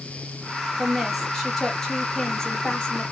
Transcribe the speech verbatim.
From this she took two pins and fastened the